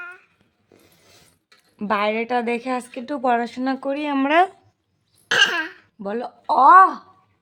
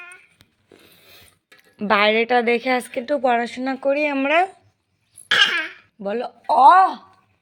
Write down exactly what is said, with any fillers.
বাইরেটা দেখে আজকে একটু পড়াশোনা করি আমরা। বলো অ।